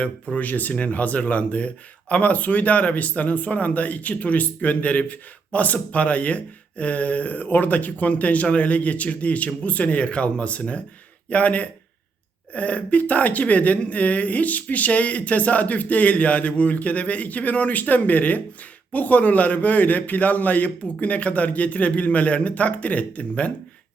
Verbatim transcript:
projesinin hazırlandığı ama Suudi Arabistan'ın son anda iki turist gönderip basıp parayı e, oradaki kontenjanı ele geçirdiği için bu seneye kalmasını, yani e, bir takip edin. E, hiçbir şey tesadüf değil yani bu ülkede ve iki bin on üçten beri bu konuları böyle planlayıp bugüne kadar getirebilmelerini takdir ettim ben.